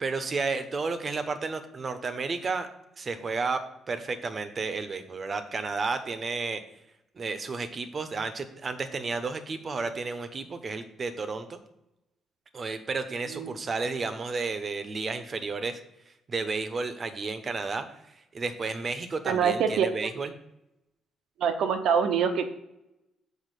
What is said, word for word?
Pero sí, hay- todo lo que es la parte de Nor- Norteamérica se juega perfectamente el béisbol, ¿verdad? Canadá tiene eh, sus equipos, antes, antes tenía dos equipos, ahora tiene un equipo que es el de Toronto, eh, pero tiene Mm. sucursales, digamos, de, de ligas inferiores de béisbol allí en Canadá. Y después México O sea, no es también que tiene tiene, béisbol. no es como Estados Unidos que